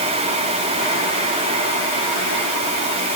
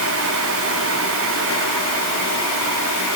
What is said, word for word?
(no speech)